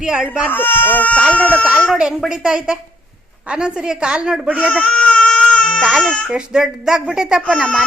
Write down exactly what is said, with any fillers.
ಅಳ್ಬಾರ್ದು. ಕಾಲು ನೋಡು, ಕಾಲು ನೋಡಿ ಹೆಂಗ್ ಬಡಿತಾ ಐತೆ. ಆನಂದ್ ಸರಿಯ ಕಾಲು ನೋಡಿ ಬಡಿಯೋದ. ಕಾಲು ಎಷ್ಟು ದೊಡ್ಡದಾಗ್ಬಿಟ್ಟೈತಪ್ಪ ನಮ್ಮ